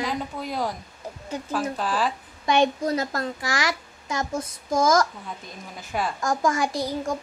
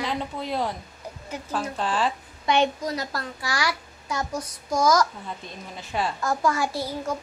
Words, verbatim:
Ano po yun? Pangkat? five po na pangkat. Tapos po, hahatiin mo na siya. Opo, hatiin ko